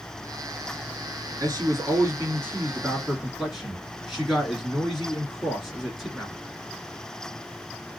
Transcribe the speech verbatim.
As she was always being teased about her complexion, she got as noisy and cross as a titmouse.